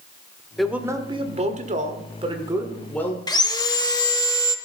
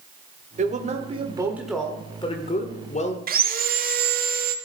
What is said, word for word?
It will not be a boat at all, but a good, well...